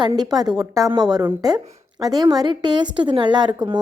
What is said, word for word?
கண்டிப்பாக அது ஒட்டாமல் வரும்ன்ட்டு. அதே மாதிரி டேஸ்ட் இது நல்லா இருக்குமோ